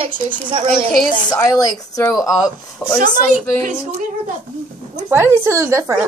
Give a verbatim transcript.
She's not really in case I like throw up or Somebody, something. Chris, go get her that. Why are these two different?